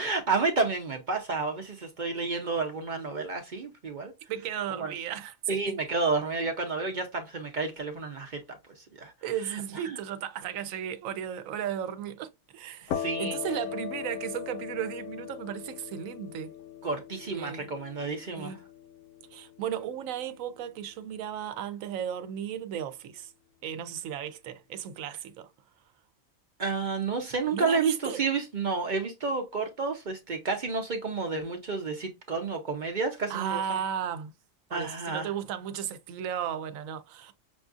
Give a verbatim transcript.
A mí también me pasa, a veces estoy leyendo alguna novela así, igual. Y me quedo dormida. Sí, me quedo dormida, ya cuando veo ya está, se me cae el teléfono en la jeta, pues ya. Es listo, yo hasta, hasta acá llegué, hora de, hora de dormir. Sí. Entonces la primera, que son capítulos de diez minutos, me parece excelente. Cortísima, eh, recomendadísima. Bueno, hubo una época que yo miraba antes de dormir The Office. Eh, no sé si la viste, es un clásico. Ah, no sé, nunca ¿No la la he visto, sí viste? he visto, no, he visto cortos, este, casi no soy como de muchos de sitcom o comedias, casi no son. Ah, por eso, si no te Ajá. gusta mucho ese estilo, bueno, no.